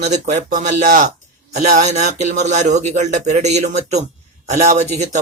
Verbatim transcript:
ത് കുഴപ്പമല്ല. അലാ നാക്കിൽ മർല രോഗികളുടെ പെരടിയിലും മറ്റും അലാ വജിഹി